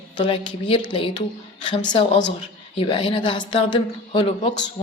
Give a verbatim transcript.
طلع كبير لقيته خمسة وأصغر، يبقى هنا ده هستخدم هولو بوكس